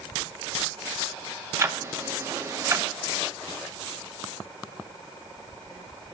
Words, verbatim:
(no speech)